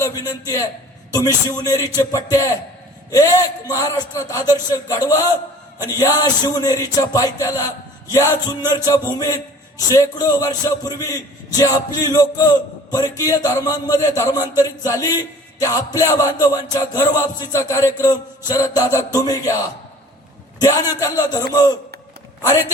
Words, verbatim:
विनंती आहे, तुम्ही शिवनेरीचे पट्टे आहे, एक महाराष्ट्रात आदर्श घडवा आणि या शिवनेरीच्या पायथ्याला, या जुन्नरच्या भूमीत शेकडो वर्षापूर्वी जे आपली लोक परकीय धर्मांमध्ये धर्मांतरित झाली, त्या आपल्या बांधवांच्या घर वापसीचा कार्यक्रम शरद दादा तुम्ही घ्या, द्या ना त्यांना धर्म. अरे